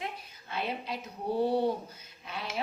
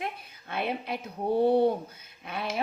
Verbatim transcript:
I am at home. I am